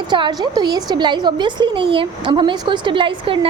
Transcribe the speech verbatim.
Charge है तो ये स्टेबलाइज ऑब्वियसली नहीं है। अब हमें इसको स्टेबलाइज करना